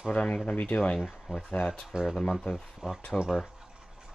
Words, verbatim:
what I'm going to be doing with that for the month of October.